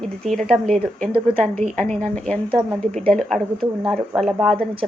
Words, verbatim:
ఇది తీరటం లేదు ఎందుకు తండ్రి అని నన్ను ఎంతోమంది బిడ్డలు అడుగుతూ ఉన్నారు. వాళ్ళ బాధను